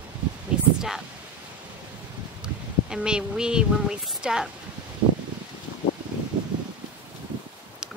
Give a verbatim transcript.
we step. And may we, when we step,